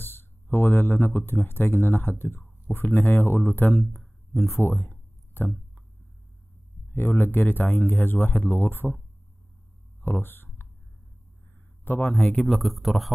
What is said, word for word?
هو ده اللي انا كنت محتاج ان انا احدده. وفي النهاية هقول له تم من فوق اهي تم. هيقول لك جاري تعيين جهاز واحد لغرفة. خلاص طبعا هيجيب لك اقتراحات